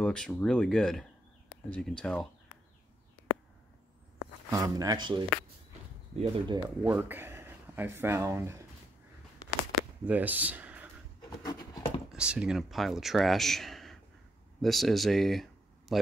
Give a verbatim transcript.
It looks really good, as you can tell. Um, and actually, the other day at work, I found this sitting in a pile of trash. This is a